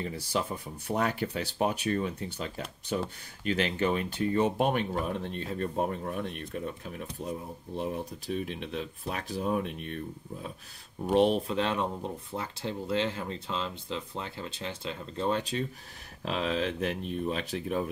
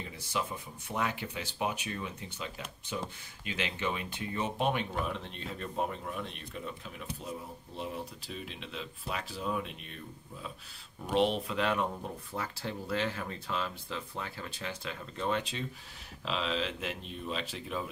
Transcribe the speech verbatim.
You're going to suffer from flak if they spot you and things like that. So you then go into your bombing run, and then you have your bombing run, and you've got to come in a low, low altitude into the flak zone, and you uh, roll for that on the little flak table there, how many times the flak have a chance to have a go at you. Uh, then you actually get over